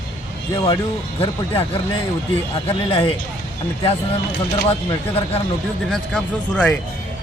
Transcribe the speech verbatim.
जे वाढीव घरपट्टी आकारले होती आकारलेले आहे आणि त्या संदर्भात मिळकतधारकांना नोटीस देण्याचं काम सुरू आहे।